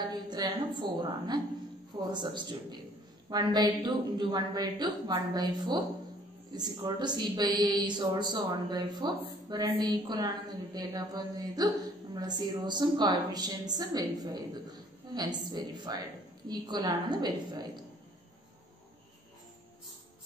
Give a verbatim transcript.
Value എത്രയാണ്? Four ആണ്. Four substitute ചെയ്തു. one by two into one by two, one by four is equal to C by A is also one by four. അപ്പോൾ രണ്ട് equal ആണെന്ന് കിട്ടിയല്ലോ. അപ്പോൾ എന്ത് ചെയ്തു? നമ്മൾ സീറോസും കോഎഫിഷ്യൻസും വെരിഫൈ ചെയ്തു. Hence verified. ഈക്വൽ ആണെന്ന് വെരിഫൈ ചെയ്തു.